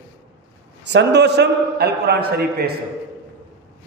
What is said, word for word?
சந்தோஷம் அல் குர்ஆன் ஷரீஃப் பேசும்.